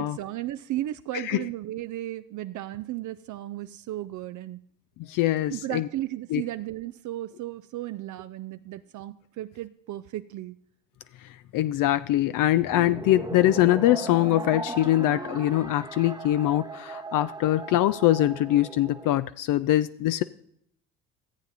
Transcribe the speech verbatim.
song, and the scene is quite good in the way they were dancing. The song was so good, and you Yes, could actually see, the, see exactly. that they were so so so in love, and that, that song fitted perfectly. Exactly, and and the, there is another song of Ed Sheeran that you know actually came out after Klaus was introduced in the plot. So there's this